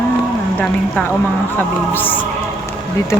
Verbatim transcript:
Ang daming tao mga kabibs. Dito